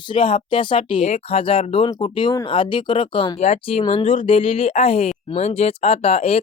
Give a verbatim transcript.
दुसऱ्या हप्त्यासाठी एक हजार दोन कोटीहून अधिक रक्कम याची मंजूर दिलेली आहे. म्हणजेच आता एक